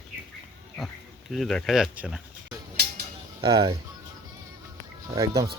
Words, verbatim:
কিছু দেখা যাচ্ছে না, একদম